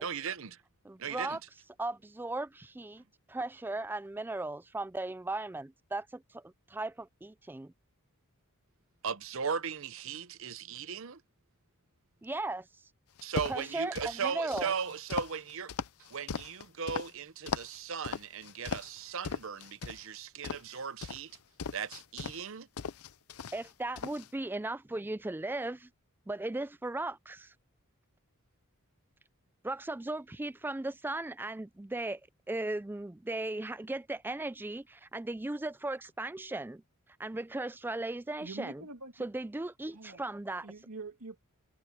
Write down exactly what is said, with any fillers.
No, you didn't. No, you Rocks didn't. absorb heat, pressure, and minerals from their environment. That's a t type of eating. Absorbing heat is eating? Yes. So pressure when you so minerals. so so when you're when you go into the sun and get a sunburn because your skin absorbs heat, that's eating? If that would be enough for you to live, but it is for rocks. Rocks absorb heat from the sun, and they um, they get the energy and they use it for expansion and recrystallization. So they do eat from that. You're, you're,